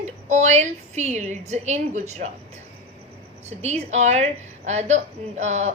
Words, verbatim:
oil fields in Gujarat. So these are uh, the uh,